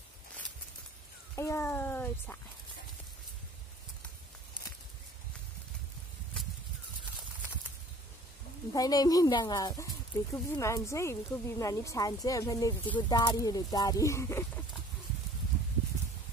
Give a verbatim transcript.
Ây ơi, xạ. Phải này mình đang ở thì cứ bị màn chứ, cứ bị màn đi chán chứ, phải này thì cứ đa đi rồi đa đi.